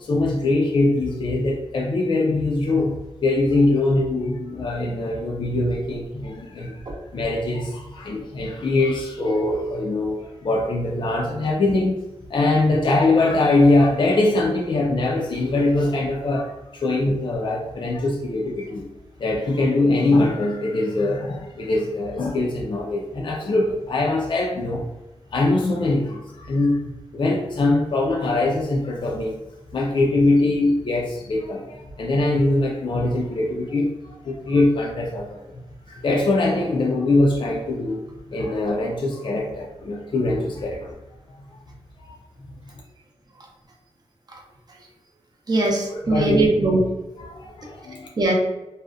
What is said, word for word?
so much great hate these days that everywhere we use drone. We are using drone in uh, in uh, you know video making, in, in marriages, in, in fields for you know watering the plants and everything. And the childbirth idea, that is something we have never seen, but it was kind of uh, showing uh, Ra- Rancho's creativity, that he can do any wonders with his uh, with his uh, skills and knowledge. And absolutely, I myself know I know so many things, and when some problem arises in front of me, my creativity gets wake up, and then I use my knowledge and creativity to create wonders out of it. That's what I think the movie was trying to do in uh, Rancho's character, you know, through Rancho's character. Yes, very true. Yes.